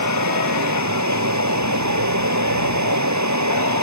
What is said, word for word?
(no speech)